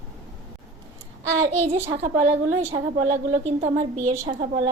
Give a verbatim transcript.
আর এই যে শাখা পলাগুলো, এই শাখা পলাগুলো কিন্তু আমার বিয়ের শাখা পলা।